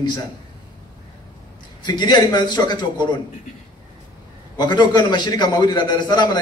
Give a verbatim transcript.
sana. Fikiria limeanzishwa wakati wa ukoloni. Wakati ukiwa na mashirika mawili la Dar es Salaam na